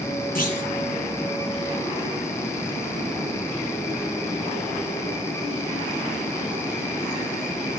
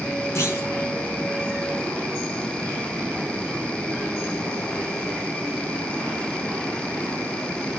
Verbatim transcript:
(no speech)